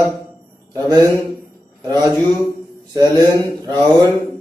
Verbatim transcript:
Ravindra, Raju, Shailendra, Rahul,